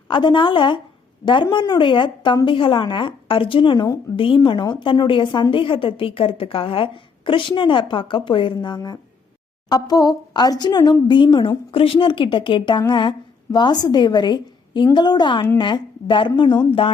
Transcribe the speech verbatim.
அதனால தர்மனுடைய தம்பிகளான அர்ஜுனனும் பீமனும் தன்னுடைய சந்தேகத்தை தீர்க்கறதுக்காக கிருஷ்ணனை பார்க்க போயிருந்தாங்க. அப்போ அர்ஜுனனும் பீமனும் கிருஷ்ணர்கிட்ட கேட்டாங்க, வாசுதேவரே, எங்களோட அண்ணன் தர்மனும் தான்